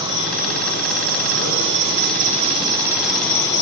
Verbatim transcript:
(no speech)